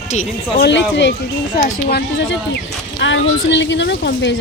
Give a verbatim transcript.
Only three eighty তিনশো আশি one piece আছে আর হোলসেলে কিন্তু আমরা কম পেয়ে যাই।